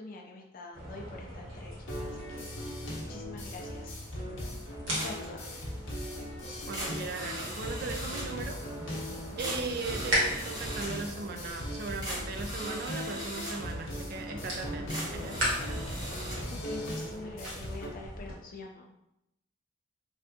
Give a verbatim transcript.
que me está dando y por esta entrevista. Muchísimas gracias. Gracias. Cuando quiera, bueno, te dejo mi número y te estoy contactando la semana, seguramente la semana o la próxima semana, así que estate atento. Ok, muchísimas gracias. Voy a estar esperando su llamado.